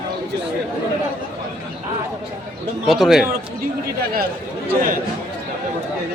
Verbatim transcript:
কত রে?